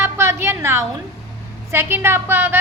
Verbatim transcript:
आपका आ गया noun, second आपका आ गया